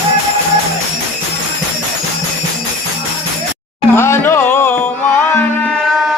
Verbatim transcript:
Hanuman